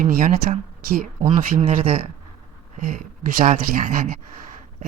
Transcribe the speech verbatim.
filmi yöneten, ki onun filmleri de e, güzeldir yani hani